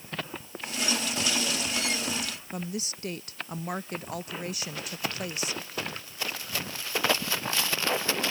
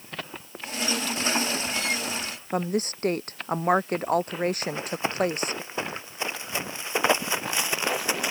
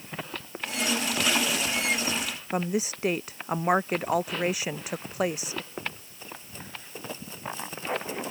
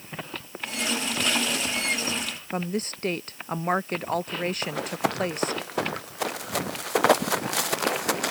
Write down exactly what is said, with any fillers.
From this date, a marked alteration took place.